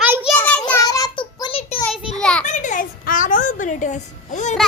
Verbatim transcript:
അയ്യോ ഞാൻ തുപ്പലിട്ട് കഴിച്ചില്ല. ആണോ ഉപ്പിലിട്ട് കഴിച്ചു?